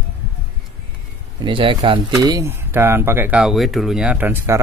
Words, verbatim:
Ini saya ganti dan pakai K W dulunya, dan sekarang